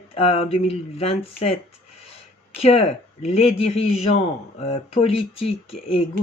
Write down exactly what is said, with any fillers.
en deux mille vingt-sept que les dirigeants euh, politiques et gouvernementaux